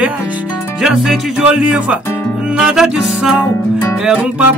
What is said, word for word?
Já sente de oliva, nada de sal. Era um papo